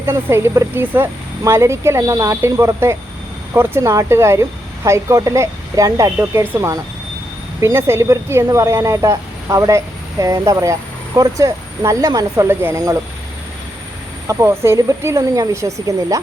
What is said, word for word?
Celebrities Malarikkal എന്ന നാട്ടിൻ പുറത്തെ കുറച്ച് നാട്ടുകാരും ഹൈക്കോർട്ടിലെ രണ്ട് അഡ്വക്കേറ്റ്സുമാണ്. പിന്നെ സെലിബ്രിറ്റി എന്ന് പറയാനായിട്ട് അവിടെ എന്താ പറയുക കുറച്ച് നല്ല മനസ്സുള്ള ജനങ്ങളും. അപ്പോൾ സെലിബ്രിറ്റിയിലൊന്നും ഞാൻ വിശ്വസിക്കുന്നില്ല.